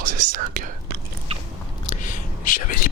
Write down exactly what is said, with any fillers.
c'est cinq. J'avais dit